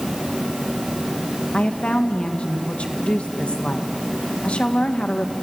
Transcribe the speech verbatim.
I have found the engine which produced this light. I shall learn how to repair